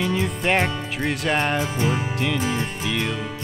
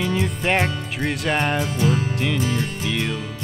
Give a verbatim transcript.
In your factories, I've worked in your field.